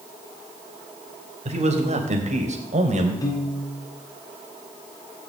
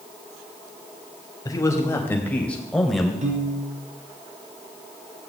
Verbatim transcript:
But he was left in peace only a